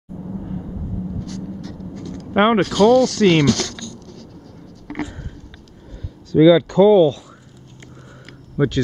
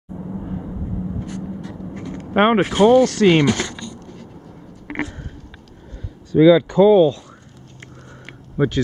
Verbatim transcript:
Found a coal seam. So we got coal, which is